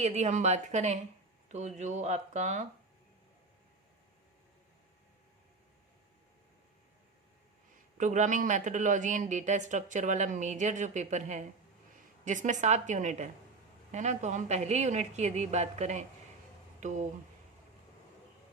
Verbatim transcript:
यदि हम बात करें तो जो आपका programming methodology and data structure वाला मेजर जो पेपर है जिसमें सात यूनिट है है ना, तो हम पहले यूनिट की यदि बात करें तो